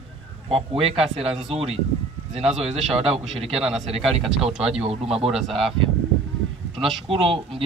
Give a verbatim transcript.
kwa kuweka sera nzuri zinazowezesha wadau kushirikiana na serikali katika utoaji wa huduma bora za afya. Tunashukuru